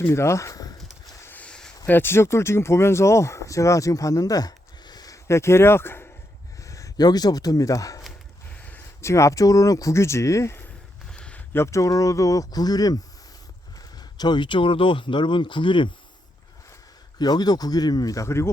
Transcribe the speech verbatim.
입니다. 예, 지적들 지금 보면서 제가 지금 봤는데, 예, 대략 여기서부터입니다. 지금 앞쪽으로는 구규지, 옆쪽으로도 구규림, 저 위쪽으로도 넓은 구규림, 여기도 구규림입니다. 그리고